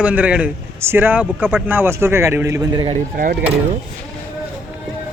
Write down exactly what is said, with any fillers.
ಬಂದಿರೋ ಗಾಡಿ ಸಿರಾ ಬುಕ್ಕಪಟ್ಟಣ ಹೊಸದುರ್ಗ ಗಾಡಿ ಇಲ್ಲಿ ಬಂದಿರೋ ಗಾಡಿ ಪ್ರೈವೇಟ್ ಗಾಡಿ ಇದು